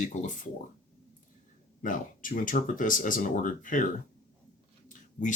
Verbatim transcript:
equal to four. Now, to interpret this as an ordered pair,